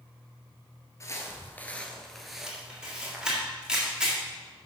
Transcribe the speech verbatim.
(no speech)